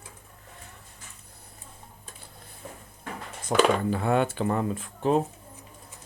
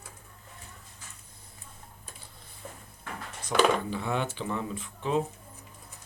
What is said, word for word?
صفي عنا هاد كمان بنفكه.